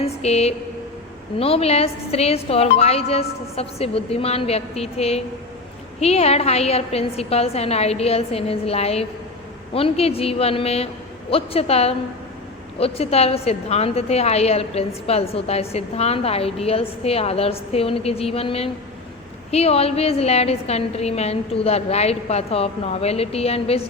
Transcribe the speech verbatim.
के नोबलेस्ट, श्रेष्ठ और वाइजेस्ट, सबसे बुद्धिमान व्यक्ति थे। He had higher principles and ideals in his life. उनके जीवन में उच्चतर उच्चतर सिद्धांत थे। हायर प्रिंसिपल्स होता है सिद्धांत, आइडियल्स थे, आदर्श थे उनके जीवन में। ही always led his countryman to the right path of नॉबेलिटी and wisdom.